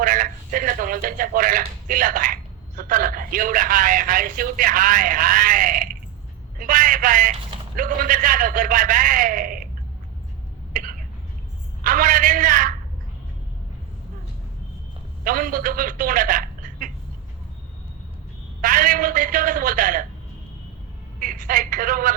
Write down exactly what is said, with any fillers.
पोराला त्यांना तो म्हणून त्यांच्या पोराला तिला काय स्वतःला काय एवढं हाय हाय शेवटी हाय हाय बाय बाय लोक म्हणतात जा लवकर बाय बाय आम्हाला देन जा कमून तोंड आता काय नाही बोलत इतकं कसं बोलता आलं खरं